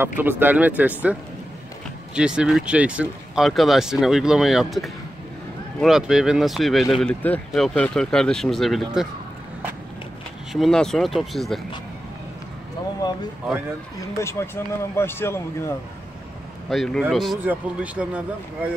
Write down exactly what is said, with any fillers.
Yaptığımız delme testi G C B üç C X'in arka lastiğine uygulamayı yaptık. Murat Bey ve Nasuhi Bey ile birlikte ve operatör kardeşimizle birlikte. Şimdi bundan sonra top sizde. Tamam abi. Aynen. yirmi beş makineden hemen başlayalım bugün abi. Hayırlı uğurlu olsun. Memnunuz yapıldığı işlemlerden.